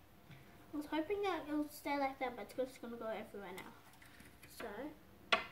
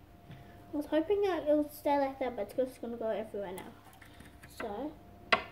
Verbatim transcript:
I was hoping that it would stay like that, but it's just going to go everywhere now. So,